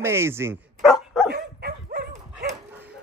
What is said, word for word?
Amazing.